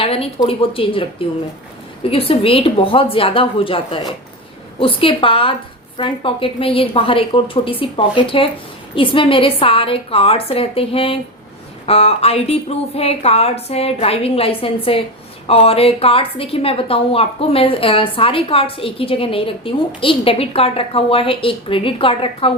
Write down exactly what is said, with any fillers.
ज़्यादा नहीं, थोड़ी बहुत चेंज रखती हूँ मैं, क्योंकि उससे वेट बहुत ज़्यादा हो जाता है। उसके बाद फ्रंट पॉकेट में ये बाहर एक और छोटी सी पॉकेट है, इसमें मेरे सारे कार्ड्स रहते हैं, आईडी प्रूफ है, कार्ड्स है, ड्राइविंग लाइसेंस है। और कार्ड्स देखिए मैं बताऊं आपको, मैं आ, सारे कार्ड्स एक ही जगह नहीं रखती हूँ। एक डेबिट कार्ड रखा हुआ है, एक क्रेडिट कार्ड रखा हुआ